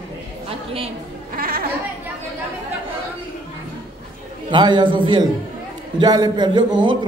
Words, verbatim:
¿A quién? Ah, ya Sofiel. Ya le perdió con otro.